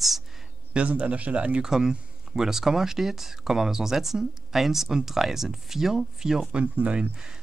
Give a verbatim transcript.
Wir sind an der Stelle angekommen, wo das Komma steht. Komma müssen wir setzen. eins und drei sind vier, vier und neun